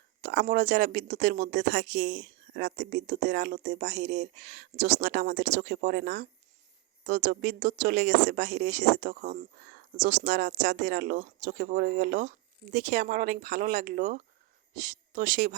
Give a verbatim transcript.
তো আমরা যারা বিদ্যুতের মধ্যে থাকি, রাতে বিদ্যুতের আলোতে বাহিরের জ্যোৎস্নাটা আমাদের চোখে পড়ে না। তো যে বিদ্যুৎ চলে গেছে, বাহিরে এসেছে, তখন জ্যোৎস্না রাত চাঁদের আলো চোখে পড়ে গেল, দেখে আমার অনেক ভালো লাগলো। তো সেই